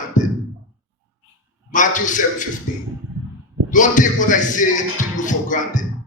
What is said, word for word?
Matthew seven fifteen. Don't take what I say to you for granted.